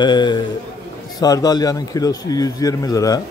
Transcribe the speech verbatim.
Ee, Sardalya'nın kilosu yüz yirmi lira.